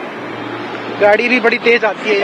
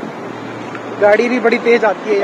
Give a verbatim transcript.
गाड़ी भी बड़ी तेज आती है।